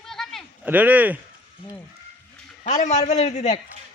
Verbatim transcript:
ready আরে marble হইতে দেখ